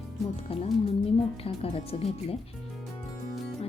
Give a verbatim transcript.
मोदकाला, म्हणून मी मोठ्या आकाराचं घेतलं आहे.